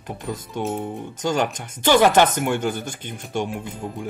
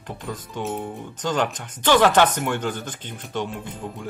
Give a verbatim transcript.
Po prostu, co za czasy, co za czasy, moi drodzy, też kiedyś muszę to omówić w ogóle.